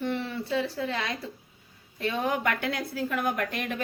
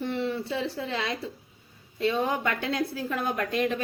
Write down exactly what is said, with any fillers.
ಹ್ಞೂ ಸರಿ ಸರಿ ಆಯಿತು. ಅಯ್ಯೋ ಬಟ್ಟೆ ನೆನೆಸಿದೀನಿ ಕಣವ, ಬಟ್ಟೆ ಇಡಬೇಕು.